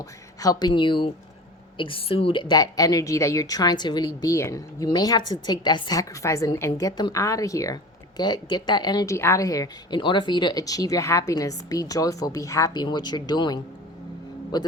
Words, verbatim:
helping you exude that energy that you're trying to really be in. You may have to take that sacrifice and, and get them out of here. Get, get that energy out of here in order for you to achieve your happiness. Be joyful, be happy in what you're doing.